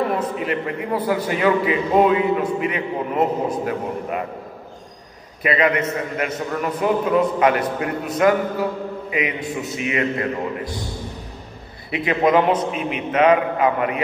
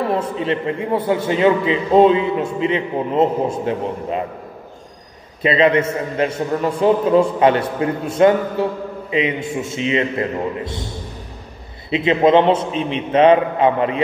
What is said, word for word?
Y le pedimos al Señor que hoy nos mire con ojos de bondad, que haga descender sobre nosotros al Espíritu Santo en sus siete dones, y que podamos imitar a María